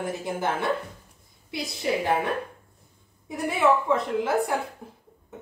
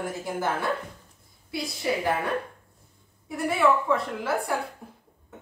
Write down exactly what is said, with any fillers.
വന്നിരിക്കുന്നതാണ് peach ഷെയ്ഡാണ്. ഇതിൻ്റെ yoke പോർഷനിൽ സെൽഫ്